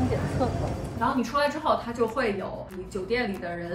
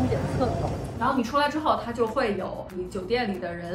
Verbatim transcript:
检测。然后你出来之后，它就会有你酒店里的人